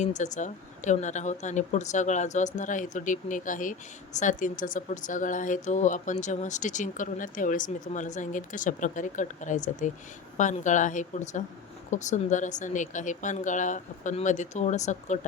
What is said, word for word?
इंचाचा ठेवणार आहोत आणि पुढचा गळा जो असणार आहे तो डीप नेक आहे. सात इंचाचा पुढचा गळा आहे. तो आपण जेव्हा स्टिचिंग करू ना त्यावेळेस मी तुम्हाला सांगेन कशा प्रकारे कट करायचं ते. पानगळा आहे पुढचा, खूप सुंदर असा नेक आहे. पानगळा आपण मध्ये थोडासा कट